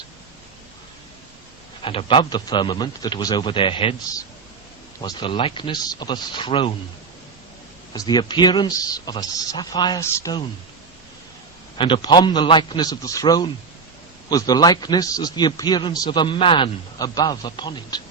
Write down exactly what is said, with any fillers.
And above the firmament that was over their heads was the likeness of a throne, as the appearance of a sapphire stone. And upon the likeness of the throne was the likeness as the appearance of a man above upon it.